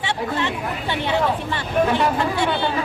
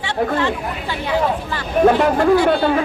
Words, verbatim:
Yan po,